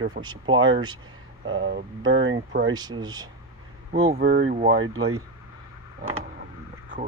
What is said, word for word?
different suppliers. Uh, bearing prices will vary widely. Um,